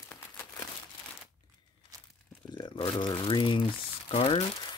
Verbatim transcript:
What is that? Lord of the Rings scarf.